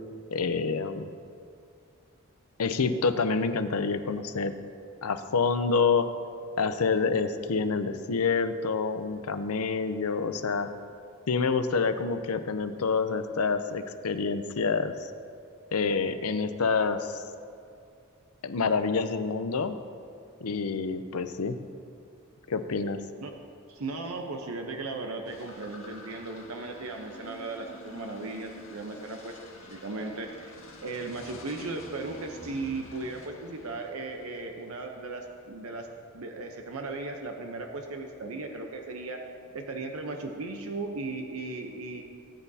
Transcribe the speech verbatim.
Eh, Egipto también me encantaría conocer a fondo, hacer esquí en el desierto, un camello, o sea, sí me gustaría como que tener todas estas experiencias eh, en estas maravillas del mundo. Y pues sí, ¿qué opinas? No, no, no, pues fíjate que la verdad te comprendo, te entiendo. Justamente te iba a mencionar una de las siete maravillas, te voy a mencionar pues específicamente el Machu Picchu de Perú, que si pudiera pues visitar eh, eh, una de las, de las de, eh, siete maravillas, la primera pues que visitaría, creo que sería, estaría entre Machu Picchu y, y,